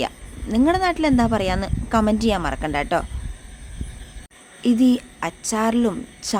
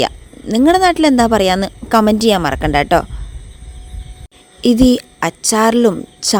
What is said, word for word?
നിങ്ങളുടെ നാട്ടിൽ എന്താ പറയാന്ന് കമൻറ്റ് ചെയ്യാൻ മറക്കണ്ട കേട്ടോ. ഇത് അച്ചാറിലും